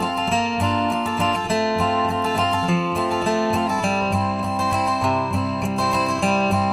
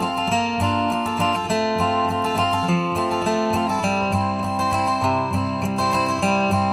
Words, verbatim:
(no speech)